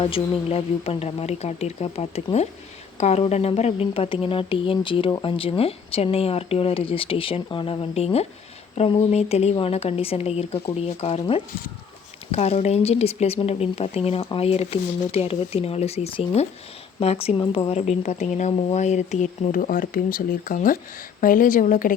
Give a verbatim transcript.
ஜூமிங்கில் view பண்ணுற மாதிரி காட்டியிருக்கா பார்த்துக்குங்க. காரோட நம்பர் அப்படின்னு பார்த்தீங்கன்னா டிஎன் ஜீரோ அஞ்சுங்க. சென்னை ஆர்டிஓவில் ரெஜிஸ்ட்ரேஷன் ஆன வண்டிங்க. ரொம்பவுமே தெளிவான கண்டிஷனில் இருக்கக்கூடிய காருங்க. காரோட இன்ஜின் டிஸ்பிளேஸ்மெண்ட் அப்படின்னு பார்த்தீங்கன்னா ஆயிரத்தி முந்நூற்றி அறுபத்தி நாலு சிசிங்க. மேக்ஸிமம் பவர் அப்படின்னு பார்த்தீங்கன்னா மூவாயிரத்தி எட்நூறு ஆர்பிஎம் சொல்லியிருக்காங்க. மைலேஜ் எவ்வளோ கிடைக்கும்